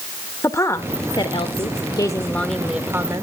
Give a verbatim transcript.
"Papa," said Elsie, gazing longingly upon them.